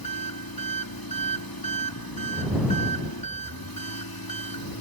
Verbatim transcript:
(no speech)